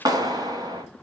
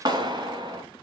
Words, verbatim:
(no speech)